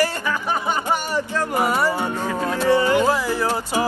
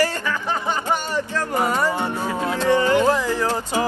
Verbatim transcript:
Come on. No, no, no, no way, you're